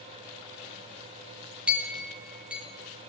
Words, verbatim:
(no speech)